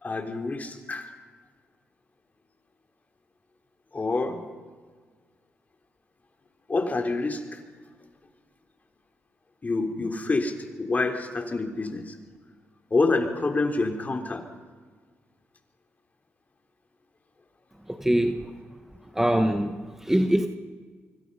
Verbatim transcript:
at the risk or what are the risks you you faced while starting the business? Or what are the problems you encounter? Okay. Um, if, if